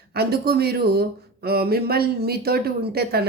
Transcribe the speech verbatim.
అందుకు మీరు మిమ్మల్ని మీతోటి ఉంటే తన